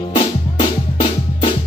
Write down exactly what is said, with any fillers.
(no speech)